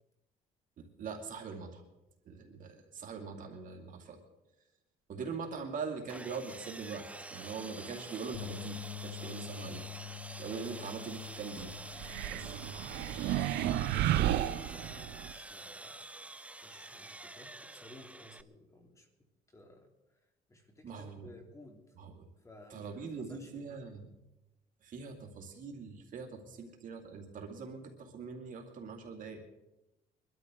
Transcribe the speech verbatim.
لا، صاحب المطعم. ال- ال- صاحب المطعم اللي اللي عطلان. مدير المطعم بقى اللي كان بيقعد يحسب لي الوقت، يعني هو ما كانش بيقول له انت هتجيب، ما كانش بيقول لي صح عليك، كان بيقول لي انت عملت ايه في الكام دي بس. مش بتكتب صاروخ مثلا، او مش بت مش ما هو بتكتب كود، ما هو فما الترابيزه دي حصلش فيها معاك. فيها تفاصيل فيها تفاصيل كتيرة. الترابيزة ممكن تاخد مني أكتر من عشر دقايق.